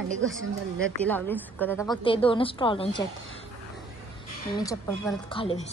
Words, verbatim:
भांडी घसून झालेली ती लावली सुकत. आता फक्त ते दोनच स्टॉलचे आहेत. मी चप्पल परत खाली